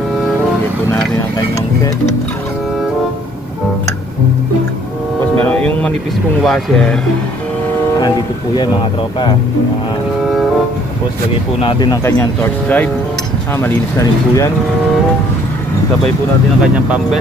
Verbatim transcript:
Ito na rin ang kanyang set. Tapos meron yung manipis kong washer. Nandito po yan mga tropa. Uh, tapos lagay po natin ang kanyang torch drive. Ah, malinis na rin po yan. Sabay po natin ang kanyang pump belt.